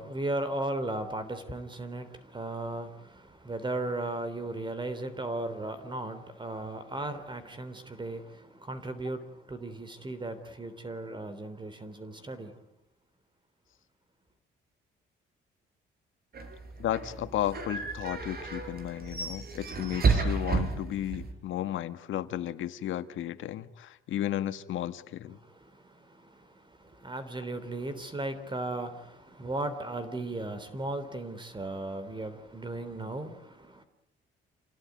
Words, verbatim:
We are all uh, participants in it. Uh, whether uh, you realize it or uh, not, uh, our actions today contribute to the history that future uh, generations will study. That's a powerful thought you keep in mind, you know. It makes you want to be more mindful of the legacy you are creating, even on a small scale. Absolutely. It's like uh, what are the uh, small things uh, we are doing now